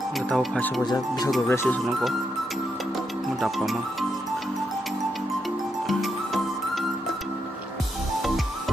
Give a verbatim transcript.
Tahu pasal baca bisa dua belas sih sunang ko, mau dapat mah.